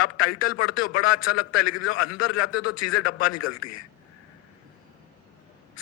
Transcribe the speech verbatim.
आप टाइटल पढ़ते हो बड़ा अच्छा लगता है, लेकिन जब अंदर जाते हो तो चीजें डब्बा निकलती है।